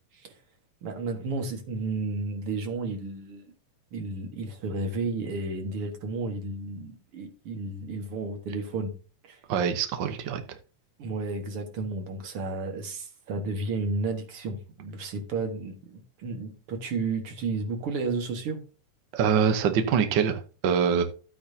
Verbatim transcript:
Ma- Maintenant, c'est- hmm, les gens, ils, ils, ils se réveillent et directement, ils, ils, ils ils vont au téléphone. Ouais, il scroll direct. Ouais, exactement. Donc, ça, ça devient une addiction. Je sais pas. hmm, Toi, tu, tu utilises beaucoup les réseaux sociaux? Euh, ça dépend lesquels. Euh,